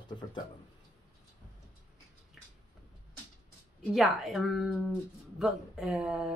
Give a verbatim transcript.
te vertellen? Ja, um, wat, uh,